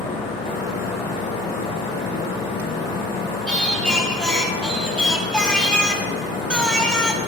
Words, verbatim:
(no speech)